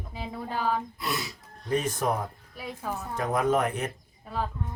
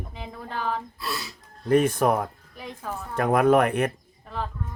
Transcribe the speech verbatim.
แนนอูดอนรีสอร์ทจังหวัดร้อยเอ็ดตลอด